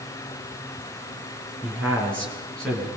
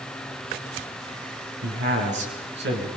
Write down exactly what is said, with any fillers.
He has. So